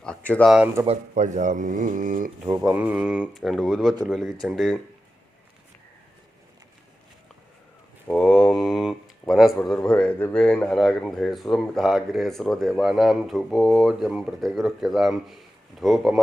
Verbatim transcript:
అక్షతాన్ సమర్పయామి. ధూపం రెండు ఊదుబత్తులు వెలిగించండి. ఓం వనస్పతిర్భవే దివ్యే నానాగ్రంథే సుసంహితాగ్రే సర్వదేవానాం ధూపోజం ప్రతిగృహ్యతాం. ధూపమా